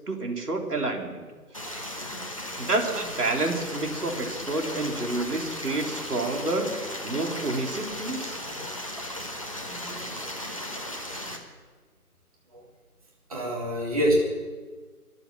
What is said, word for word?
to ensure alignment. Thus, a balanced mix of experts and generalists creates stronger, more cohesive teams. Uh, yes,